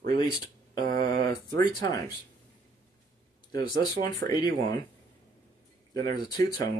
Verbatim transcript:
released uh, three times. There's this one for eighty-one. Then there's a two-tone